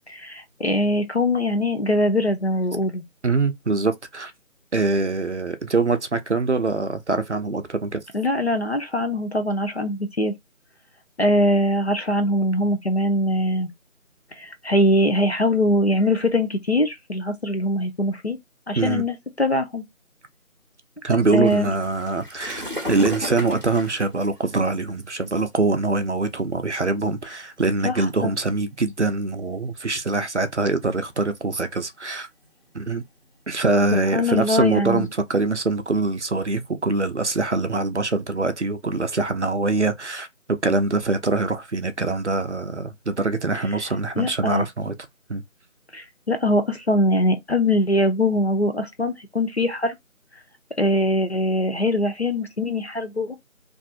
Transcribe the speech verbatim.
آآ قوم يعني جبابرة زي ما بيقولوا. إمم، بالضبط. آآ أنتِ أول مرّة تسمعي الكلام ده والّا تعرفي عنهم أكتر من كده؟ لأ، لأ، أنا عارفة عنهم طبعًا، عارفة عنهم كتير. آآ عارفة عنهم إن هُم كمان هي هيحاولوا يعملوا فِتَن كتير في العصر اللي هُم هيكونوا فيه، عشان إمم. الناس تتّبعهم. كانوا بيقولوا إن آآ الإنسان وقتها مش هيبقى له قدرة عليهم، مش هيبقى له قوة إن هو يموّتهم أو يحاربهم، لإن صح، جلدهم صح. سميك جدًا وما فيش سلاح ساعتها يقدر يخترقه وهكذا. اهم. سبحان ففي نفس الله الموضوع لمّا يعني. تفكّريه مثلًا بكل الصواريخ وكل الأسلحة اللي مع البشر دلوقتي وكل الأسلحة النووية والكلام ده، فيا ترى هيروح فين الكلام ده لدرجة إن إحنا نوصل إن إحنا مش لأ. هنعرف نموّتهم؟ إمم. لأ، هو أصلًا يعني قبل ياجوج وماجوج أصلًا هيكون في حرب، آآ هيرجع فيها المسلمين يحاربوا